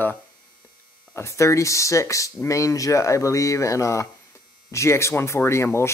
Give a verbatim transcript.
a, a thirty-six main jet, I believe, and a G X one forty emulsion.